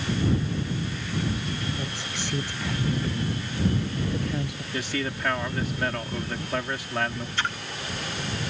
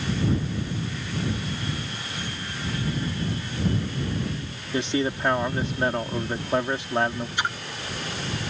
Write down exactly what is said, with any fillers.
Let's see its power. The parent to see the power of this metal over the cleverest lab.